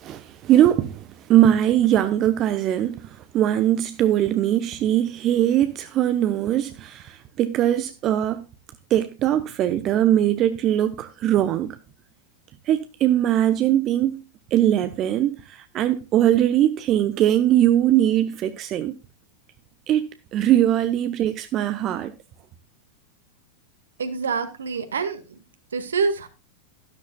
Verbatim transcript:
You know, my younger cousin once told me she hates her nose because a TikTok filter made it look wrong. Like, imagine being eleven and already thinking you need fixing. It really breaks my heart. Exactly. And this is